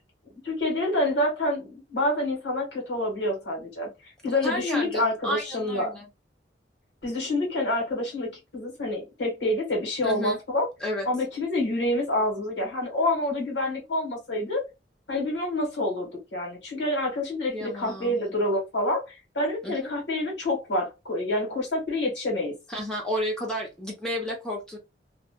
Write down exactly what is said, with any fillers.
Türkiye'de de hani zaten bazen insanlar kötü olabiliyor sadece. Biz önce Her düşündük yerde. arkadaşımla. Biz düşündük hani arkadaşımdaki kızız hani tek değiliz ya bir şey olmaz Hı-hı. falan. Evet. Ama ikimiz de yüreğimiz ağzımıza geldi. Hani o an orada güvenlik olmasaydı hani bilmiyorum nasıl olurduk yani. Çünkü hani arkadaşım direkt bir kahve yerine duralım falan. Ben dedim ki hani kahve yerine çok var. Yani koşsak bile yetişemeyiz. Hı hı. Oraya kadar gitmeye bile korktuk.